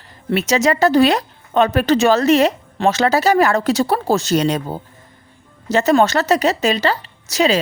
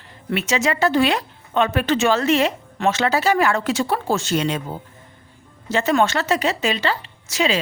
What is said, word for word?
mixture জারটা ধুয়ে অল্প একটু জল দিয়ে মশলাটাকে আমি আরও কিছুক্ষণ কষিয়ে নেব, যাতে মশলা থেকে তেলটা ছেড়ে